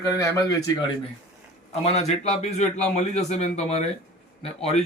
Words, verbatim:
કરીને એમ જ વેચી ગાડી મેં. આમાંના જેટલા પીસ હોય એટલા મળી જશે બેન તમારે ને. ઓરિજિનલ